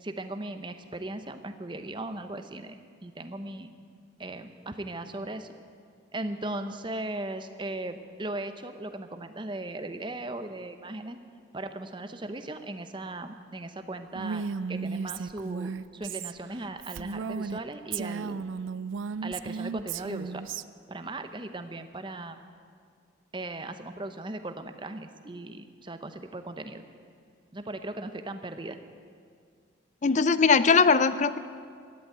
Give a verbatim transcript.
sí tengo mi, mi experiencia, estudié guión, algo de cine, y tengo mi eh, afinidad sobre eso. Entonces, eh, lo he hecho, lo que me comentas de, de video y de imágenes, para promocionar sus servicios en esa, en esa cuenta que tiene más su, sus inclinaciones a, a las artes visuales y al, a la creación de contenido audiovisual para marcas, y también para eh, hacemos producciones de cortometrajes y, o sea, con ese tipo de contenido. Entonces por ahí creo que no estoy tan perdida. Entonces mira, yo la verdad creo que